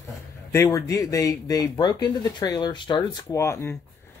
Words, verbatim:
They were de they they broke into the trailer, started squatting,